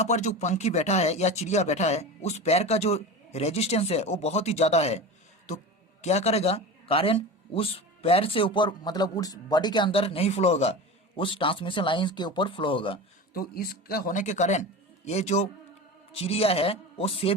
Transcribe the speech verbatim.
यहाँ पर जो पंखी बैठा है या चिड़िया बैठा है उस पैर का जो रेजिस्टेंस है वो बहुत ही ज़्यादा है। तो क्या करेगा, करंट उस पैर से ऊपर मतलब उस बॉडी के अंदर नहीं फ्लो होगा, उस ट्रांसमिशन लाइन के ऊपर फ्लो होगा। तो इसका होने के कारण ये जो चिड़िया है वो सेफ